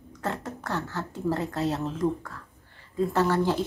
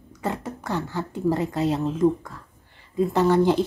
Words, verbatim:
tertekan hati mereka yang luka. Rintangannya